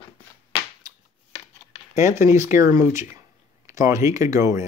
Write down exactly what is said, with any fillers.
Anthony Scaramucci thought he could go in